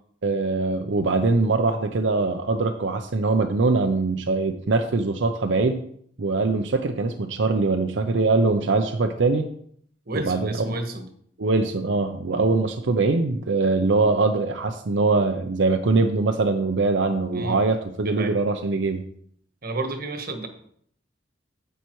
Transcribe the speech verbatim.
آه، وبعدين مرة واحدة كده أدرك وحس إن هو مجنون، قام مش هيتنرفز وشاطها بعيد، وقال له مش فاكر كان اسمه تشارلي ولا مش فاكر إيه، قال له مش عايز أشوفك تاني. ويلسون، وبعدين اسمه أه ويلسون. ويلسون أه وأول ما صوته بعيد، آه، اللي هو قادر حس إن هو زي ما يكون ابنه مثلا، وبعد عنه امم وعيط دي وفضل يجري وراه حقيقة. عشان يجيبه. انا برضو في مشهد